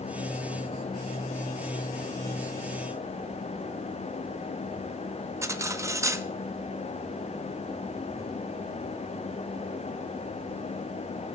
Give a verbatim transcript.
(no speech)